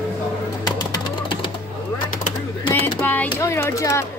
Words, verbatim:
Made by Joy Roger.